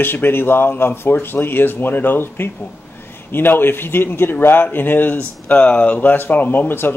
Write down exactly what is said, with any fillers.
Bishop Eddie Long, unfortunately, is one of those people. You know, if he didn't get it right in his uh, last final moments of